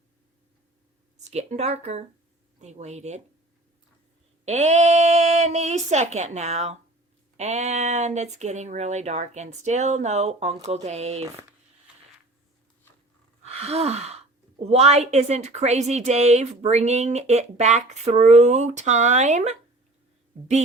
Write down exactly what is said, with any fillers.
It's getting darker. They waited. Any second now. And it's getting really dark and still no Uncle Dave. Why isn't Crazy Dave bringing it back through time? Be